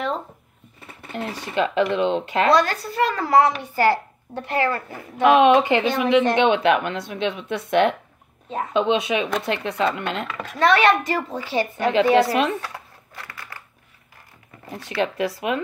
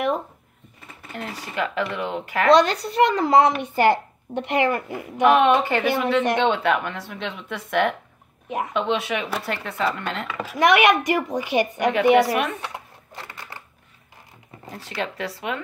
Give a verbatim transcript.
And then she got a little cat. Well, this is from the mommy set. The parent. The oh, okay. This one didn't set. go with that one. This one goes with this set. Yeah. But we'll show. We'll take this out in a minute. Now we have duplicates of the others. We got this one. And she got this one.